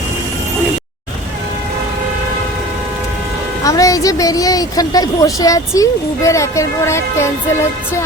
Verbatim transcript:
আমরা এই যে বেরিয়ে এইখানটায় বসে আছি, উবের একের পর এক ক্যান্সেল হচ্ছে।